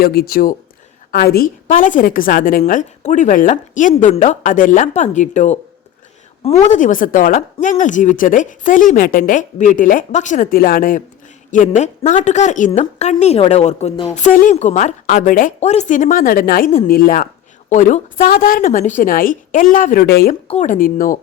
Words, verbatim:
ഉപയോഗിച്ചു. അരി, പലചരക്ക് സാധനങ്ങൾ, കുടിവെള്ളം എന്തുണ്ടോ അതെല്ലാം പങ്കിട്ടു. മൂന്ന് ദിവസത്തോളം ഞങ്ങൾ ജീവിച്ചത് സലീമേട്ടന്റെ വീട്ടിലെ ഭക്ഷണത്തിലാണ് എന്ന് നാട്ടുകാർ ഇന്നും കണ്ണീരോടെ ഓർക്കുന്നു. സലീം കുമാർ അവിടെ ഒരു സിനിമാ നടനായി നിന്നില്ല, ഒരു സാധാരണ മനുഷ്യനായി എല്ലാവരുടെയും കൂടെ നിന്നു.